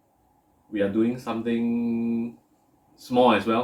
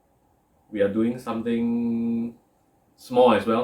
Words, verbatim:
we are doing something small as well.